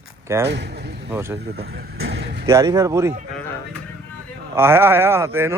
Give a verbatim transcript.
ਕਹਿ ਹੋਰ ਸਹੀ ਕਿੱਦਾਂ ਤਿਆਰੀ ਫਿਰ ਪੂਰੀ ਆਇਆ ਆਇਆ ਤੈਨੂੰ